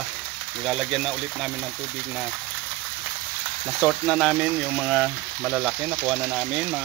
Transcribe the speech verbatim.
Nilalagyan na ulit namin ng tubig na na-sort na namin yung mga malalaki. Nakuha na namin mga